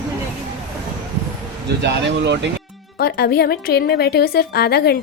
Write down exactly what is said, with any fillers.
जो जा रहे हैं वो लौटेंगे। और अभी हमें ट्रेन में बैठे हुए सिर्फ आधा घंटा